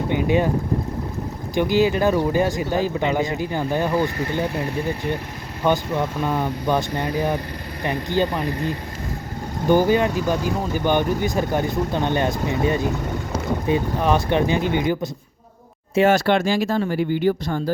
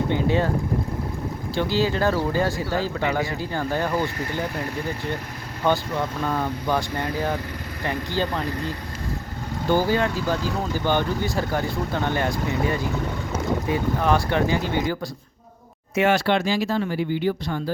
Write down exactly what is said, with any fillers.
ਪਿੰਡ ਆ, ਕਿਉਂਕਿ ਇਹ ਜਿਹੜਾ ਰੋਡ ਆ ਸਿੱਧਾ ਹੀ ਬਟਾਲਾ ਸਿਟੀ ਜਾਂਦਾ ਆ। ਹੋਸਪਿਟਲ ਆ ਪਿੰਡ ਦੇ ਵਿੱਚ, ਹਸਪ ਆਪਣਾ ਬੱਸ ਸਟੈਂਡ ਆ, ਟੈਂਕੀ ਆ ਪਾਣੀ ਦੀ। ਦੋ ਹਜ਼ਾਰ ਦੀ ਬਾਜੀ ਹੋਣ ਦੇ ਬਾਵਜੂਦ ਵੀ ਸਰਕਾਰੀ ਸਹੂਲਤਾਂ ਨਾਲ ਲੈਸ ਪਿੰਡ ਆ ਜੀ। ਅਤੇ ਆਸ ਕਰਦੇ ਹਾਂ ਕਿ ਵੀਡੀਓ ਪਸ ਅਤੇ ਆਸ ਕਰਦੇ ਹਾਂ ਕਿ ਤੁਹਾਨੂੰ ਮੇਰੀ ਵੀਡੀਓ ਪਸੰਦ